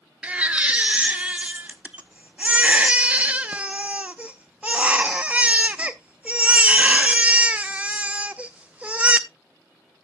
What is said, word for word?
(no speech)